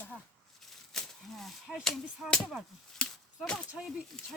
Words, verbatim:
Daha. He, her şeyin bir saati vardır. Sabah çayı bir çay